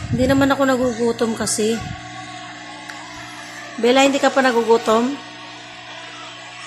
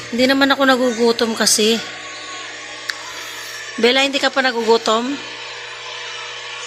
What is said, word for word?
Hindi naman ako nagugutom kasi. Bella, hindi ka pa nagugutom?